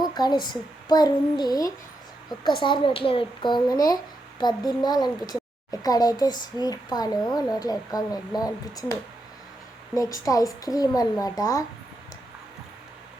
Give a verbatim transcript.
కానీ సూపర్ ఉంది. ఒక్కసారి నోట్లో పెట్టుకోగానే పద్దినాలు అనిపించింది. ఇక్కడైతే స్వీట్ పాన్ నోట్లో పెట్టుకోగానే ఎన్నో అనిపించింది. నెక్స్ట్ ఐస్ క్రీమ్ అన్నమాట.